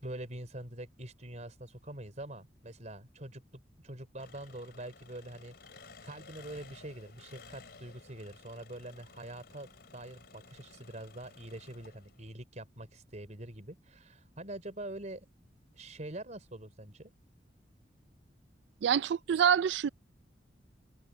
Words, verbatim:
Böyle bir insanı direkt iş dünyasına sokamayız ama mesela çocukluk çocuklardan doğru belki böyle hani kalbine böyle bir şey gelir, bir şefkat duygusu gelir. Sonra böyle hani hayata dair bakış açısı biraz daha iyileşebilir. Hani iyilik yapmak isteyebilir gibi. Hani acaba öyle şeyler nasıl olur sence? Yani çok güzel düşün.